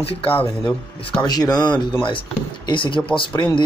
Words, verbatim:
ficava, entendeu? Ele ficava girando e tudo mais. Esse aqui eu posso prender